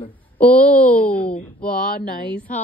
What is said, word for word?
Oh, wow, nice.